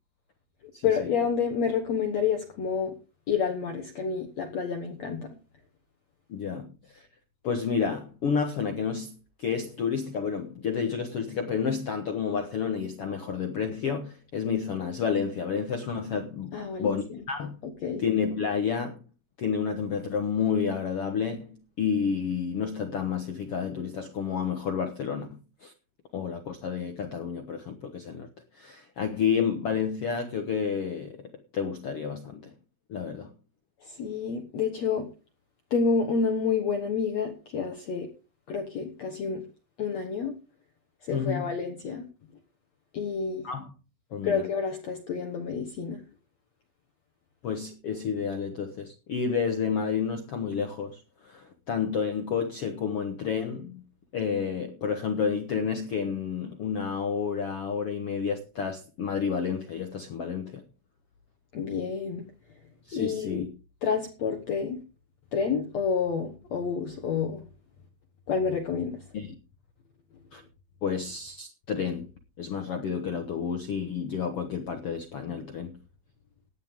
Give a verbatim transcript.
Sí, Pero, ¿y a sí. dónde me recomendarías como ir al mar? Es que a mí la playa me encanta. Ya. Pues mira, una zona que no es, que es turística, bueno, ya te he dicho que es turística, pero no es tanto como Barcelona y está mejor de precio, es mi zona, es Valencia. Valencia es una ciudad Ah, Valencia. bonita, Ok. tiene playa, tiene una temperatura muy agradable y no está tan masificada de turistas como a lo mejor Barcelona o la costa de Cataluña, por ejemplo, que es el norte. Aquí en Valencia creo que te gustaría bastante, la verdad. Sí, de hecho, tengo una muy buena amiga que hace, creo que casi un, un año, se fue a Ujú. Valencia y Ah, pues creo que mira. ahora está estudiando medicina. Pues es ideal entonces. Y desde Madrid no está muy lejos, tanto en coche como en tren. Eh, por ejemplo, hay trenes que en una hora, hora y media estás Madrid-Valencia, ya estás en Valencia. Bien. Sí, ¿Y sí. transporte, tren o, o bus? ¿O cuál me recomiendas? Eh, Pues tren. Es más rápido que el autobús y llega a cualquier parte de España el tren.